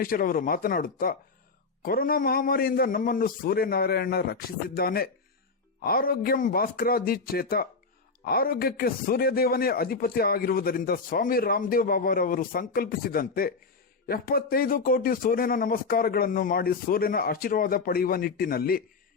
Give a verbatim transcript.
ಪರಮೇಶ್ವರ್ ಅವರು ಮಾತನಾಡುತ್ತಾ, ಕೊರೋನಾ ಮಹಾಮಾರಿಯಿಂದ ನಮ್ಮನ್ನು ಸೂರ್ಯನಾರಾಯಣ ರಕ್ಷಿಸಿದ್ದಾನೆ. ಆರೋಗ್ಯಂ ಭಾಸ್ಕರಾದಿಚೇತ, ಆರೋಗ್ಯಕ್ಕೆ ಸೂರ್ಯದೇವನೇ ಅಧಿಪತಿ ಆಗಿರುವುದರಿಂದ ಸ್ವಾಮಿ ರಾಮದೇವ್ ಬಾಬಾರವರು ಸಂಕಲ್ಪಿಸಿದಂತೆ ಎಪ್ಪತ್ತೈದು ಕೋಟಿ ಸೂರ್ಯನ ನಮಸ್ಕಾರಗಳನ್ನು ಮಾಡಿ ಸೂರ್ಯನ ಆಶೀರ್ವಾದ ಪಡೆಯುವ ನಿಟ್ಟಿನಲ್ಲಿ